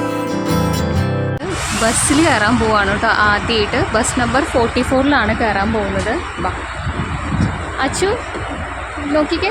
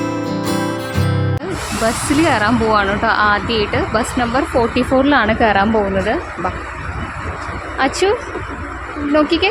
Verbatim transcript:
ബസ്സിൽ കയറാൻ പോവാണ് കേട്ടോ. ആദ്യമായിട്ട് ബസ് നമ്പർ ഫോർട്ടി ഫോറിലാണ് കയറാൻ പോകുന്നത്. ബാ അച്ചു നോക്കിക്കേ.